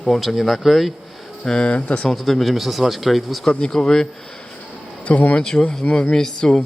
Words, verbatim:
Połączenie na klej. Tak samo tutaj będziemy stosować klej dwuskładnikowy. To w momencie w miejscu